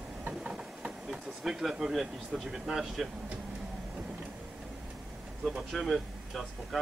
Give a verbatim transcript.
Jak co zwykle pewnie jakieś sto dziewiętnaście. Zobaczymy, czas pokaże.